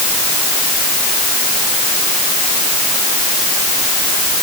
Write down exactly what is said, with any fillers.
(no speech)